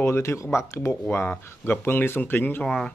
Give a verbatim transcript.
Cô giới thiệu các bạn cái bộ uh, gập cương ly xung kính cho